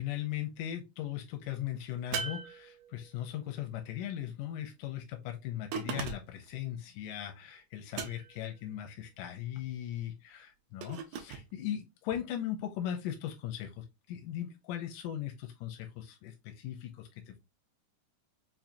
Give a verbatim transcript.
Finalmente, todo esto que has mencionado, pues no son cosas materiales, ¿no? Es toda esta parte inmaterial, la presencia, el saber que alguien más está ahí, ¿no? Y, y cuéntame un poco más de estos consejos. Di- dime cuáles son estos consejos específicos que te